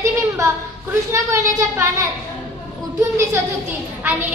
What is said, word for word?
प्रतिबिंब कृष्ण कोयनेच्या पाण्यात उठून दिसत होती आणि